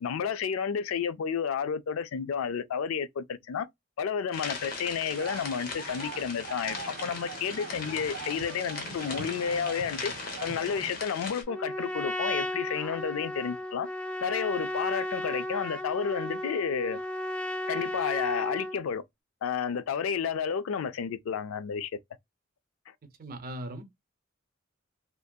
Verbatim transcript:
நம்மளா செய்யறோம்னு செய்ய போய் ஒரு ஆர்வத்தோட செஞ்சோம். அதுல தவறு ஏற்பட்டுருச்சுன்னா பல விதமான பிரச்சனைகளை நம்ம வந்துட்டு சந்திக்கிற மாதிரி தான் ஆயிடும். அப்போ நம்ம கேட்டு செஞ்சு செய்யறதே வந்துட்டு முழுமையாவே வந்துட்டு ஒரு நல்ல விஷயத்த நம்மளுக்கும் கற்றுக் கொடுப்போம். எப்படி செய்யணுன்றதையும் தெரிஞ்சுக்கலாம். நிறைய ஒரு பாராட்டும் கிடைக்கும். அந்த தவறு வந்துட்டு கண்டிப்பா அ- அழிக்கப்படும். ஆஹ் அந்த தவறே இல்லாத அளவுக்கு நம்ம செஞ்சுக்கலாங்க அந்த விஷயத்த. நிச்சயமா. அ ரொம்ப